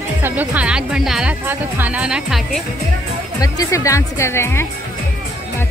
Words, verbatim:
सब लोग खाना, आज भंडारा था तो खाना वाना खा के बच्चे सिर्फ डांस कर रहे हैं।